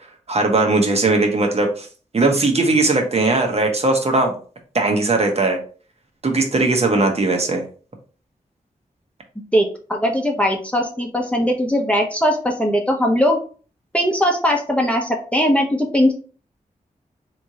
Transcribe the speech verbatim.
हर बार मुझे ऐसे मिले कि मतलब एकदम फीके फीके से लगते हैं यार, रेड सॉस थोड़ा टैंगी सा रहता है। तू किस तरीके से बनाती है वैसे? देख, अगर तुझे व्हाइट सॉस नहीं पसंद है, तुझे रेड सॉस पसंद है, तो हम लोग पिंक सॉस पास्ता बना सकते हैं। मैं तुझे पिंक